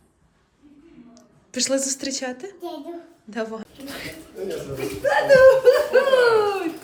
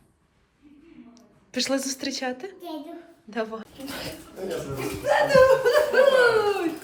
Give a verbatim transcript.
Пішли зустрічати? Дядю. Давай.